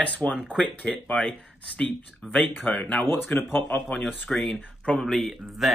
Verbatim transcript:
S one Quick Kit by Steeped Vaco. Now what's going to pop up on your screen probably there